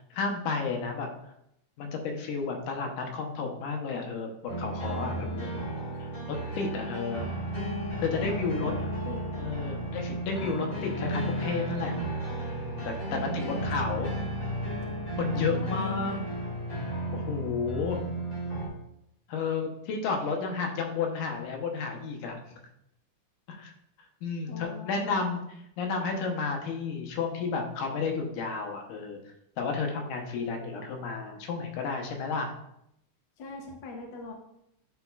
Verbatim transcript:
ห้ามไปเลยนะแบบมันจะเป็นฟิลแบบตลาดนัดคลองถมมากเลยอะเธอบนเขาค้ออะแบบอ๋อรถติดอะเธอเธอจะได้วิวรถเออได้ฟิได้วิวรถติดคล้ายๆกรุงเทพนั่นแหละแต่แต่มันติดบนเขาคนเยอะมากโอ้โหเธอที่จอดรถยังหายังวนหาแล้ววนหาอีกอ่ะอืมอ๋อเธอแนะนำแนะนำให้เธอมาที่ช่วงที่แบบเขาไม่ได้หยุดยาวอ่ะเออแต่ว่าเธอทำงานฟรีแลนซ์อยู่แล้วเธอมาช่วงไหนก็ได้ใช่ไหมล่ะ ใช่ฉันไปได้ตลอด